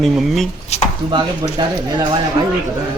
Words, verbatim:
mummy तू बागे बड्डा रे ले वाला भाई नहीं कर